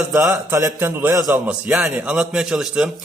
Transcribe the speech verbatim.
daha talepten dolayı azalması. Yani anlatmaya çalıştığım